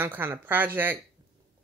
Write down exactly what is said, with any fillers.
some kind of project